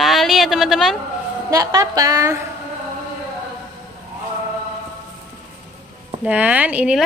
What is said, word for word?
Kali ya teman-teman, nggak apa-apa. Dan inilah